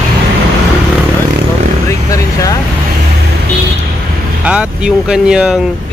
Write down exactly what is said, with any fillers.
Ayan, brake na rin siya. At yung kanyang